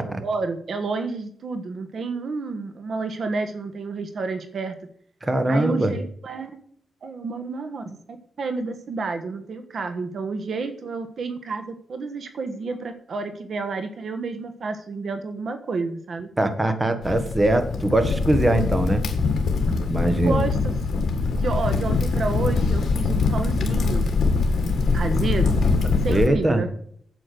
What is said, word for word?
eu moro é longe de tudo, não tem um uma lanchonete, não tem um restaurante perto. Aí o Caramba! jeito é é, eu moro na roça, sete km da cidade, eu não tenho carro, então o jeito é eu ter em casa todas as coisinhas pra a hora que vem a larica eu mesma faço, invento alguma coisa, sabe. Tá certo. Tu gosta de cozinhar então, né? Imagino. Gosto. De ó, de ontem pra hoje eu fiz um pãozinho caseiro, só que sem trigo, Eita! né.